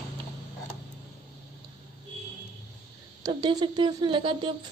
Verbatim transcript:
तब देख सकते हैं उसने लगा दिया।